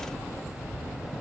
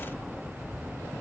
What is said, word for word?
(no speech)